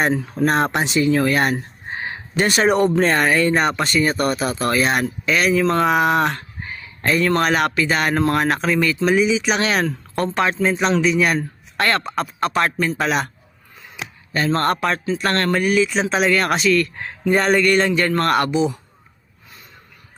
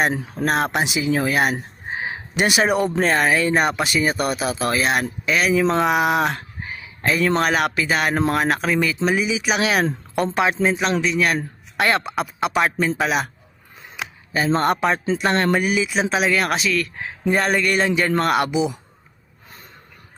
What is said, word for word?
Yan, kung napansin nyo, yan. Diyan sa loob na yan, ay napansin nyo to, to, to, yan. Ayan yung mga, ayan yung mga lapida ng mga nakremate. Malilit lang yan. Compartment lang din yan. Ay, ap ap apartment pala. Yan, mga apartment lang yan. Malilit lang talaga yan kasi nilalagay lang dyan mga abo.